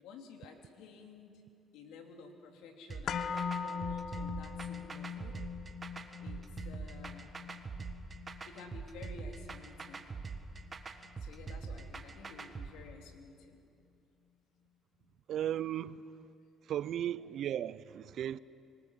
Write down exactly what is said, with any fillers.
Once you've attained a level of perfection and not on that same level, it's, uh, it can be very isolating. So yeah, that's what I think. I think it will be very isolating. Um, for me, yeah, it's going.